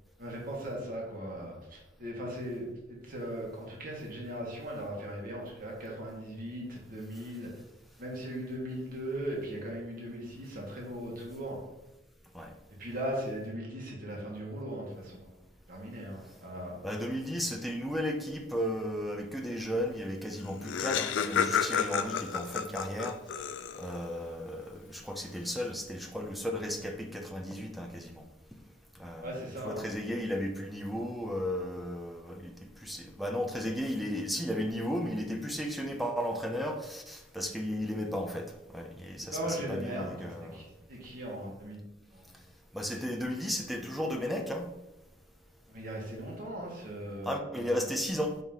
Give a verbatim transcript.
Ouais, j'ai pensé à ça, quoi. C'est, enfin, c'est, c'est, euh, en tout cas, cette génération, elle leur a fait rêver. En tout cas, quatre-vingt-dix-huit, deux mille, même s'il y a eu deux mille deux, et puis il y a quand même eu deux mille six, un très beau retour. Ouais. Et puis là, c'est deux mille dix, c'était la fin du rouleau, hein, de toute façon. Terminé, hein. Ah. Bah, deux mille dix, c'était une nouvelle équipe euh, avec que des jeunes. Il y avait quasiment plus de cadres. Hein. Il y avait juste Thierry Henry qui était en fin de carrière. Euh, je crois que c'était le seul. C'était, je crois, le seul rescapé de quatre-vingt-dix-huit, hein, quasiment. Euh, ouais, c'est ça. Trezeguet, il avait plus le niveau. Euh, il était plus. Bah non, Trezeguet, il est. Si, il avait le niveau, mais il était plus sélectionné par l'entraîneur parce qu'il aimait pas en fait. Ouais, et ça se ah, passait pas bien. Avec, euh... C'était qui en deux mille dix? Bah, c'était deux mille dix, c'était toujours Domenech. Hein. Mais il est resté longtemps. Hein, ce... Ah, mais il est resté six ans.